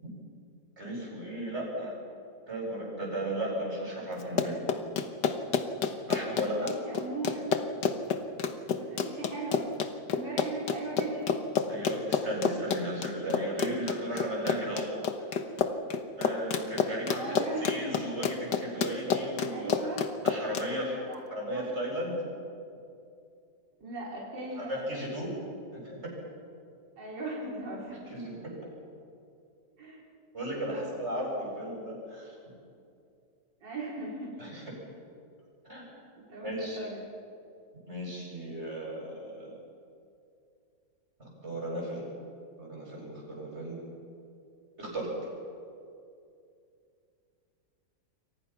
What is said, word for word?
كان اسمه إيه؟ لأ، ده ما ده ده لأ، ده مش أشرف عبد الباقي. أحمد أيوه، استني، استني ده شكل أيوه، ده يمكن تتفرج على ده كده أهو. آآ كان كريم عبد العزيز وماجد الكدواني وده حرامية حرامية في تايلاند. لأ، تاني حرامية في بقى كي جي تو. أيوه برافو. كي جي تو. باقول لِك أنا حاسس إن أنا عارفه الفيلم ده. أيوه أنت ماشي، متشكرة. ماشي أختار أنا فيلم، أختار أنا فيلم، أختار أنا فيلم. اخترت.